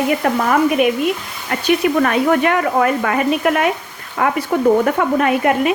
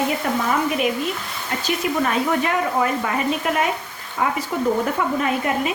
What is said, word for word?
ये तमाम ग्रेवी अच्छी सी बुनाई हो जाए और ऑयल बाहर निकल आए। आप इसको दो दफ़ा बुनाई कर लें।